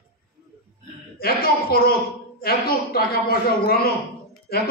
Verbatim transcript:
এত খরচ, এত টাকা পয়সা উড়ানো, এত